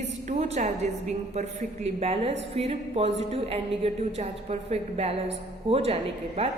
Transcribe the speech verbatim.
these two charges being perfectly balanced, फिर positive and negative charge perfect balance हो जाने के बाद